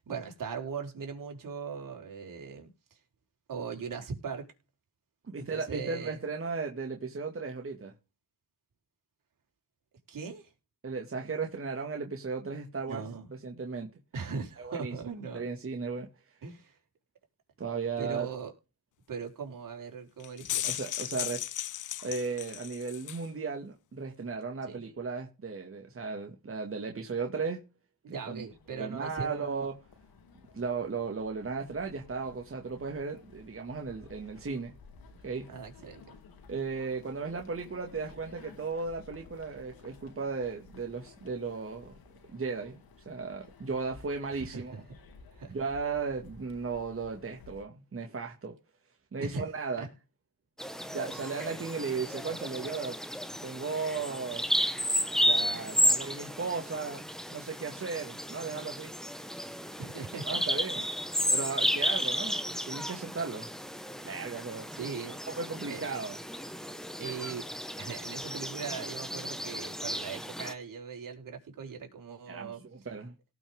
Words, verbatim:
Bueno, Star Wars mire mucho, eh, o Jurassic Park. ¿Viste, la- viste el Entonces, reestreno de- del episodio tres ahorita? ¿qué? El- ¿Sabes que reestrenaron el episodio tres de Star Wars No, recientemente? Está no, buenísimo, está no. bien cine, güey. Todavía, Pero, pero ¿cómo? A ver, ¿cómo lo o hicieron? sea, o sea, re- eh, a nivel mundial reestrenaron la Sí. película de, de- o sea, la- del episodio tres que Ya, ok, cuando murió pero el no hicieron. malo, lo, lo, lo volvieron a estrenar, ya está, o sea, tú lo puedes ver, eh, digamos, en el, en el cine, ¿ok? Ah, excelente. Eh, cuando ves la película te das cuenta que toda la película es, es culpa de, de los, de los Jedi. O sea, Yoda fue malísimo. Yoda no lo detesto, weón. Nefasto. No hizo nada. Ya sale Anakin y le dice, cónchale, Yoda, tengo, o sea, tengo que morir mi esposa, no sé qué hacer. No, déjalo así. Ah, está bien. Pero, ¿qué hago, no? Tienes que aceptarlo. Verga, weón. Sí, Súper complicado. y en esa película yo me acuerdo que para la época yo veía los gráficos y era Era como, súper.